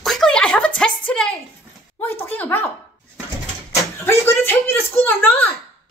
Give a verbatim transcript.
Quickly, I have a test today. What are you talking about? Are you going to take me to school or not?